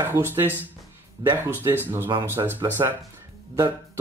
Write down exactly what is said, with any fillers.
Ajustes, de ajustes nos vamos a desplazar. Da